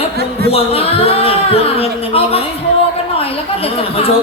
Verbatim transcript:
พวงพวงเนี่ยพวงเนี่ยพวงเงินมีไหมเอามาโชว์กันหน่อยแล้วก็เดี๋ยวจะ